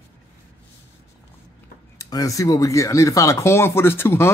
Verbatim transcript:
Let's see what we get. I need to find a coin for this two hundred.